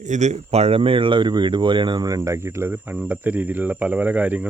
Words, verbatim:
ഇത് പഴമയുള്ള ഒരു വീട് പോലെയാണ് നമ്മൾ ഉണ്ടാക്കിയിട്ടുള്ളത്. പണ്ടത്തെ രീതിയിലുള്ള പല പല കാര്യങ്ങൾ